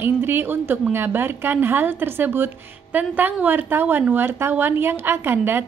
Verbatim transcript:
Indri untuk mengabarkan hal tersebut tentang wartawan-wartawan yang akan datang.